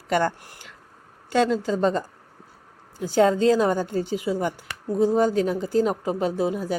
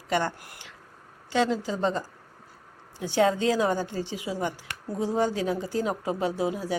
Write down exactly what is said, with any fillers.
करा. त्यानंतर बघा शारदीय नवरात्रीची सुरुवात गुरुवार दिनांक तीन ऑक्टोबर दोन हजार